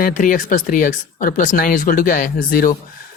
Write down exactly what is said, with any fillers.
Three x plus three x और plus nine equal to क्या है जीरो।